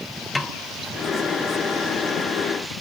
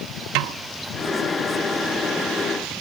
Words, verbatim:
(no speech)